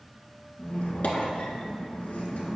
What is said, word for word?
(no speech)